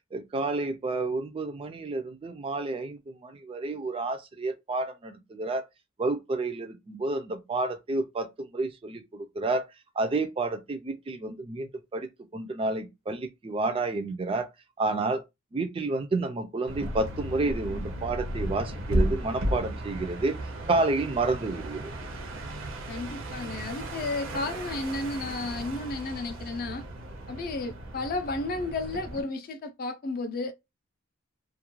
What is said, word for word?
காலை ப ஒன்பது மணியிலிருந்து மாலை ஐந்து மணி வரை ஒரு ஆசிரியர் பாடம் நடத்துகிறார். வகுப்பறையில் இருக்கும்போது அந்த பாடத்தை ஒரு பத்து முறை சொல்லிக் கொடுக்கிறார். அதே பாடத்தை வீட்டில் வந்து மீண்டும் படித்துக் கொண்டு நாளைக்கு பள்ளிக்கு வாடா என்கிறார். ஆனால் வீட்டில் வந்து நம்ம குழந்தை பத்து முறை இது இந்த பாடத்தை வாசிக்கிறது, மனப்பாடம் செய்கிறது, காலையில் மறந்து விடுகிறது. கண்டிப்பாங்க. அதுக்கு காரணம் என்னன்னு நான் இன்னொன்னு என்ன நினைக்கிறேன்னா, அப்படியே பல வண்ணங்கள்ல ஒரு விஷயத்த பார்க்கும்போது